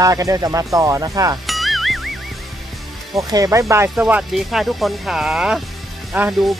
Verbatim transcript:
ตากันเดี๋ยวจะมาต่อนะคะโอเคบายบายสวัสดีค่ะทุกคนค่ะอ่ะดู